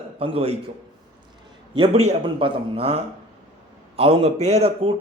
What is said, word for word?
பங்கு வகிக்கும். எப்படி அப்படின்னு பார்த்தோம்னா, அவங்க பேரை கூட்டி